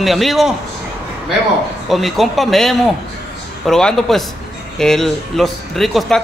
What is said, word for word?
Mi amigo Memo, con mi compa Memo, probando pues el, los ricos tacos.